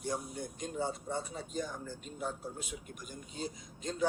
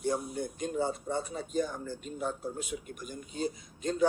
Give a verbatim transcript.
कि हमने दिन रात प्रार्थना किया, हमने दिन रात परमेश्वर के भजन किए, दिन रात